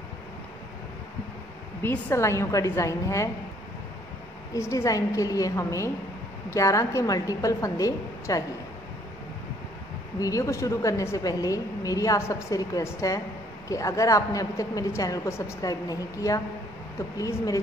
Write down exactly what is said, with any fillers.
बीस सिलाइयों का डिज़ाइन है। इस डिज़ाइन के लिए हमें ग्यारह के मल्टीपल फंदे चाहिए। वीडियो को शुरू करने से पहले मेरी आप सबसे रिक्वेस्ट है कि अगर आपने अभी तक मेरे चैनल को सब्सक्राइब नहीं किया तो प्लीज़ मेरे